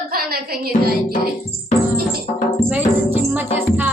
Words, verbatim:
खाना खाइए जाएंगे। वही चिम्मच खा